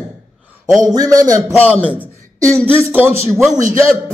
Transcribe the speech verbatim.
on women empowerment in this country when we get